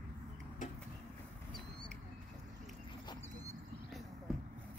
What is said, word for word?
(no speech)